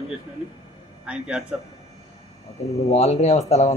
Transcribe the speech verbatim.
చేసినాను ఆయనకి hats off. Okay, ఇప్పుడు వాలంటరీ వ్యవస్థ ఎలా ఉంది?